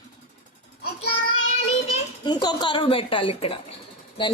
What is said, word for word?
ఇంకో కరువు పెట్టాలి ఇక్కడ.